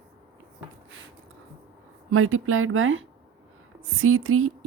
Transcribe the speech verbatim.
multiplied by C three